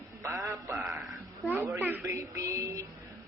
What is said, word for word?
Papa. Papa. How are you, baby?